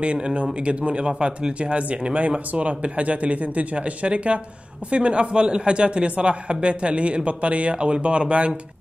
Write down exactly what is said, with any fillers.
انهم يقدمون اضافات للجهاز، يعني ما هي محصوره بالحاجات اللي تنتجها الشركه. وفي من افضل الحاجات اللي صراحه حبيتها اللي هي البطاريه او الباور بانك.